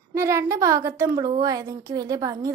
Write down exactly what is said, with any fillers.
പിന്നെ രണ്ട് ഭാഗത്തും ബ്ലൂ ആയത് എനിക്ക് വലിയ ഭംഗി